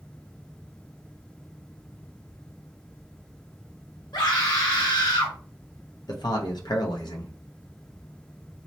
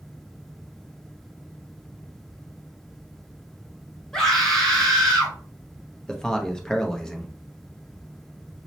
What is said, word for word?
The thought is paralyzing.